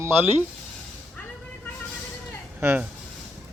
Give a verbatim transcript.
মালি হ্যাঁ